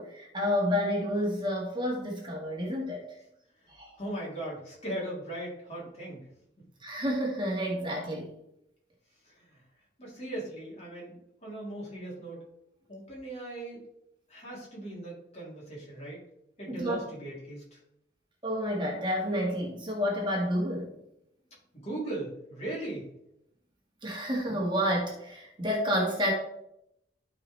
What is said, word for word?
uh, when it was uh, first discovered, isn't it? Oh my god, scared of bright hot thing. Exactly. But seriously, I mean, on a more serious note, OpenAI has to be in the conversation, right? It deserves to be at least. Oh my God, definitely. So, what about Google? Google, really? What? They're constant.